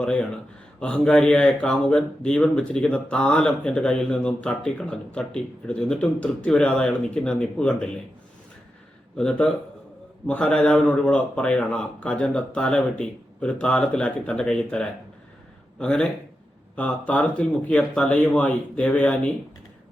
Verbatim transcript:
പറയാണ്, അഹങ്കാരിയായ കാമുകൻ ദീപൻ വെച്ചിരിക്കുന്ന താലം എൻ്റെ കയ്യിൽ നിന്നും തട്ടിക്കളഞ്ഞു, തട്ടി എടുത്തു. എന്നിട്ടും തൃപ്തി വരാതെ അയാൾ നിൽക്കുന്ന നിപ്പ് കണ്ടില്ലേ. എന്നിട്ട് മഹാരാജാവിനോട് ഇവിടെ പറയുകയാണ് ആ കജൻ്റെ തല വെട്ടി ഒരു താലത്തിലാക്കി തൻ്റെ കയ്യിൽ തരാൻ. അങ്ങനെ ആ താലത്തിൽ മുക്കിയ തലയുമായി ദേവയാനി